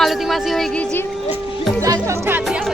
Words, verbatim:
মালতী মাসি হয়ে গিয়েছি।